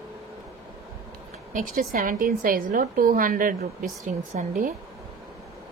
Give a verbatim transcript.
Next seventeen సైజులో two hundred rupees rings అండి.